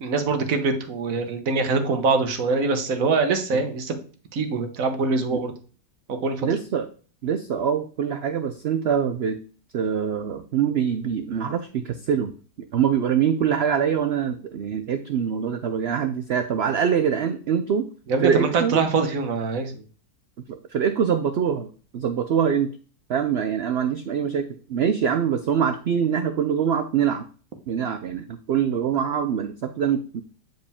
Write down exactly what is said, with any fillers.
الناس برضه كبرت والدنيا خدتكم من بعض والشغلانه دي، بس اللي هو لسه يعني لسه بتيجوا بتلعبوا كل اسبوع برضه او كل فتره. لسه لسه اه كل حاجة، بس انت بت آه، هم بي... بي... ما اعرفش بيكسلوا. هم بيبقوا راميين كل حاجة عليا، وانا يعني تعبت من الموضوع ده. طب يا جدعان حد يساعد، طب على الأقل يا جدعان انتوا يا ابني طب ما انت فرقتكم، طلع فاضي فيهم يا هيثم. فرقتكم ظبطوها ظبطوها انتوا. فاهم يعني؟ انا ما عنديش اي مشاكل، ماشي يا عم، بس هم عارفين ان احنا كل جمعة بنلعب بنلعب يعني احنا كل جمعة السبت ده